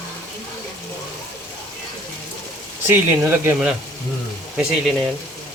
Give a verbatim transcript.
Sili, nalagyan mo na. Hmm. May sili na yan?